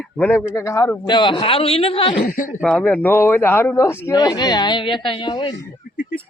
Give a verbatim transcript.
મને કે કે હારું તો હારું ઈ ન થાતું અમે નો હોય તો હારું નો કહેવાય નહીં આ બેઠા અહીંયા હોય